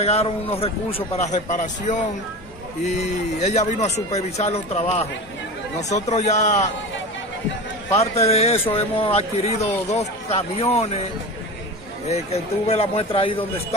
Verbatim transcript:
Llegaron unos recursos para reparación y ella vino a supervisar los trabajos. Nosotros ya, parte de eso, hemos adquirido dos camiones, eh, que tuve la muestra ahí donde está.